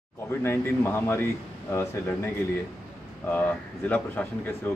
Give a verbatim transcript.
Covid nineteen महामारी से लड़ने के लिए ज़िला प्रशासन के सहयोग